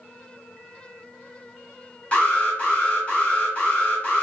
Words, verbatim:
(no speech)